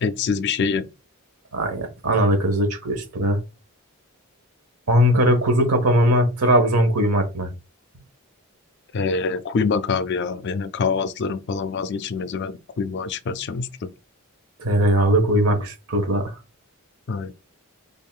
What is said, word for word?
Etsiz bir şeyi. Aynen. Analı kızlı çıkıyor üstüne. Ankara kuzu kapama mı? Trabzon kuymak mı? Ee, kuymak abi ya. Benim kahvaltılarım falan vazgeçilmezi. Ben kuymağı çıkartacağım üstüne. Tereyağlı kuymak üst turda. Aynen.